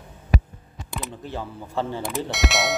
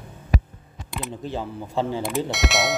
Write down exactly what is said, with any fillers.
Dùng là cái dòng phân này là biết là cái tổ